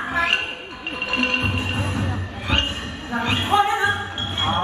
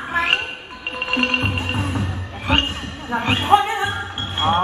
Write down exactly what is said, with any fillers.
ไหม